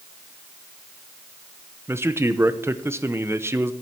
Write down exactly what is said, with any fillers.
Mister Teabrook took this to mean that she was